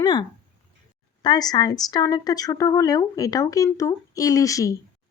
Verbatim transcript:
না? তাই সাইজটা অনেকটা ছোট হলেও এটাও কিন্তু ইলিশই।